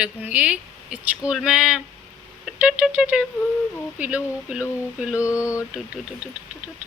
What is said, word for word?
रखूँगी स्कूल में। Pillow pillow pillow